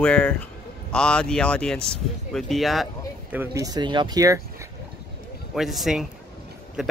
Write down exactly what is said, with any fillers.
where all the audience would be at. They would be sitting up here witnessing